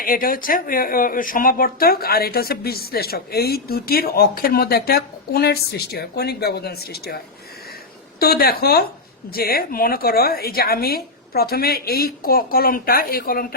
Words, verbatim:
এটা হচ্ছে সমাবর্তক আর এটা হচ্ছে বিশ্লেষক। এই দুটির অক্ষের মধ্যে একটা কোণের সৃষ্টি হয়, কৌণিক ব্যবধান সৃষ্টি হয়। তো দেখো যে মনে করো এই যে আমি প্রথমে এই কলমটা এই কলমটা